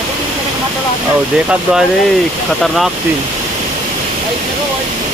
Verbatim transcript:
और देखा तो है खतरनाक सीन।